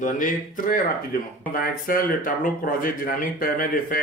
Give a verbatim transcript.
donner très rapidement. Dans Excel, le tableau croisé dynamique permet de faire